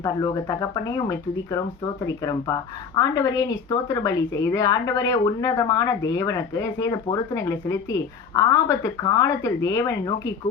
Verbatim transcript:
பரலோக தகப்பனே, உம்மை துதிக்கிறோம், ஸ்தோத்தரிக்கிறோம்ப்பா. ஆண்டவரே, நீ ஸ்தோத்திர பலி செய்து ஆண்டவரே உன்னதமான தேவனுக்கு செய்த பொருத்தனைகளை செலுத்தி ஆபத்து காலத்தில் தேவனை நோக்கி